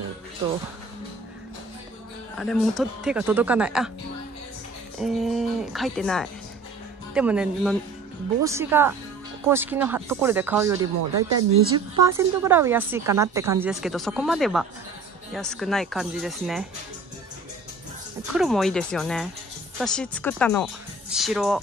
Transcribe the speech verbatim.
とあれもと手が届かない。あ、えー、書いてない。でもね、帽子が公式のところで買うよりもだいたい にじゅっパーセント ぐらいは安いかなって感じですけど、そこまでは安くない感じですね。黒もいいですよね。私作ったの白